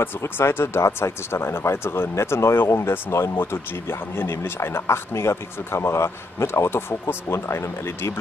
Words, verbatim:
Zur Rückseite, da zeigt sich dann eine weitere nette Neuerung des neuen Moto G. Wir haben hier nämlich eine acht Megapixel Kamera mit Autofokus und einem L E D-Blitz.